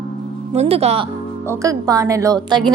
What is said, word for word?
ముందుగా ఒక బాణలో తగిన